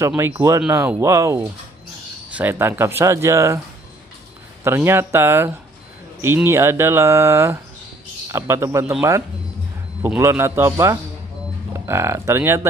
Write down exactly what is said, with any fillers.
sama iguana. Wow, saya tangkap saja. Ternyata ini adalah apa teman-teman? Bunglon atau apa? Nah, ternyata